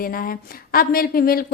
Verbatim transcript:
देना है। आप मेल फीमेल